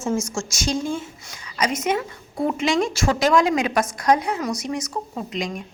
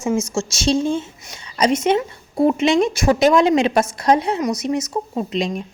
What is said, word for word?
हम इसको छील लिए। अब इसे हम कूट लेंगे, छोटे वाले मेरे पास खल है, हम उसी में इसको कूट लेंगे।